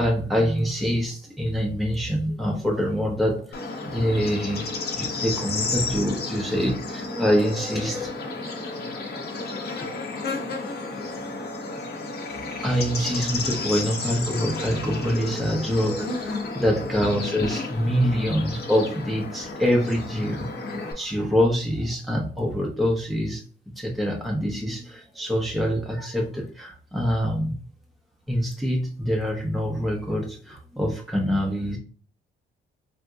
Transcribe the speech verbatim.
And I insist in I mention uh, furthermore that the the comment that you you said, I insist I insist with the point of alcohol. Alcohol is a drug that causes millions of deaths every year, cirrhosis and overdoses, et cetera. And this is social accepted. Um, Instead, there are no records of cannabis